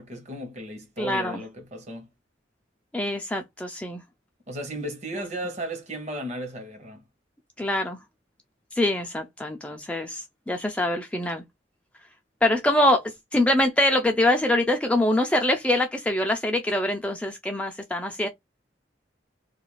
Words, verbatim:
porque es como que la historia de Claro. lo que pasó. Exacto, sí. O sea, si investigas ya sabes quién va a ganar esa guerra. Claro. Sí, exacto. Entonces, ya se sabe el final. Pero es como, simplemente lo que te iba a decir ahorita es que como uno serle fiel a que se vio la serie, quiero ver entonces qué más están haciendo.